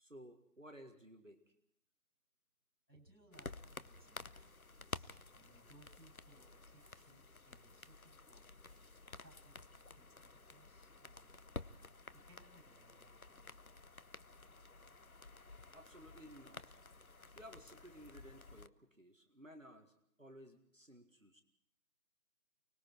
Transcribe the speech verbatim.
So, what else do you bake? I do like pizza. My go-to for pizza is looking for chocolate pizza because you can eat it every day. Absolutely not. You have a secret ingredient for your cookies. Mine has always seemed to